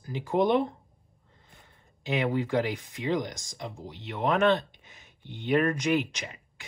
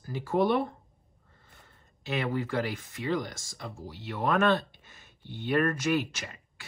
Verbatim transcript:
Nicolo. And we've got a Fearless of Joanna Jędrzejczyk.